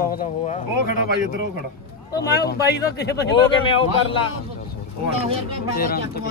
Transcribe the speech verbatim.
ਉਹ ਖੜਾ ਬਾਈ ਇੱਧਰ ਉਹ ਖੜਾ ਉਹ ਮੈਂ ਬਾਈ ਦਾ ਕਿਸੇ ਪਾਸੇ ਉਹ ਕਿਵੇਂ ਉਹ ਕਰ ਲਾ